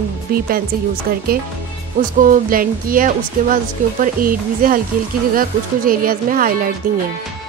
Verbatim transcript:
B pen से use करके उसको ब्लेंड किया है। उसके बाद उसके ऊपर एट बी से हल्की हल्की जगह कुछ कुछ एरियाज़ में हाईलाइट दी है।